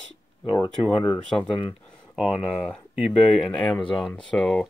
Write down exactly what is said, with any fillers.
or two hundred or something on uh, eBay and Amazon. So